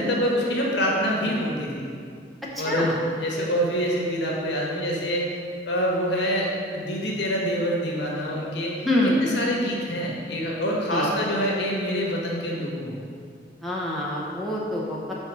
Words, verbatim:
मतलब उसकी जो प्रार्थना भी होती थी। अच्छा! और जैसे और भी ऐसे गीत आपको याद होंगे जैसे अ, वो है दीदी तेरा देवर दीवाना उनके कितने हुँ। सारे गीत हैं एक और जी। ख़ासकर जो है ए मेरे वतन के लोगों। हाँ, वो तो बहुत